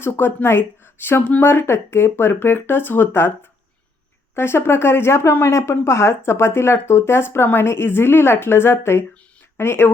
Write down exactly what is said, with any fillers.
चुकत नाहीत, शंभर टक्के परफेक्टच होतात. तशा प्रकारे ज्याप्रमाणे आपण पहा चपाती लाटतो त्याचप्रमाणे इझिली लाटलं जातंय आणि एवढं